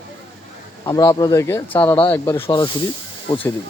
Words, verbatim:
আমরা আপনাদেরকে চারাটা একবারে সরাসরি পৌঁছে দেব।